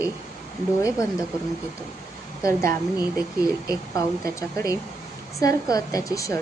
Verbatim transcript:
डोळे बंद करून घेतो तर दामिनी देखील एक पाऊल त्याच्याकडे सरकत त्याची शर्ट